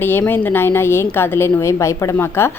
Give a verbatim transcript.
ఏమైంది నాయన, ఏం కాదులే, నువ్వేం భయపడమాక,